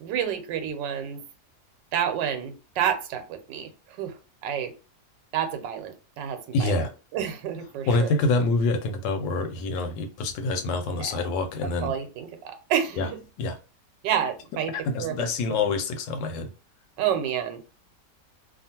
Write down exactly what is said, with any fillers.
really gritty ones. That one, that stuck with me. Whew, I, that's a violent, that has some Yeah. violence. For When I sure. think of that movie, I think about where he, you know, he puts the guy's mouth on the Yeah, sidewalk, and that's all then you think about. yeah, yeah, Yeah, by the That's, that throat. scene always sticks out in my head. Oh man.